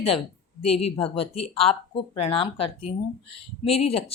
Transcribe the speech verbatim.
देवी भगवती आपको प्रणाम करती हूँ। मेरी रक्षा